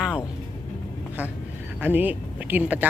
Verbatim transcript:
อ้าวฮะอันนี้กินประจ